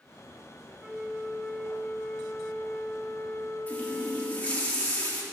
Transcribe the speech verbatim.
(no speech)